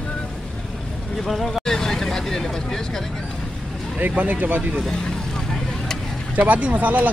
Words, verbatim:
ये चपाती ले ले, बस टेस्ट करेंगे। एक बंद एक चपाती दे दो, चपाती मसाला लगा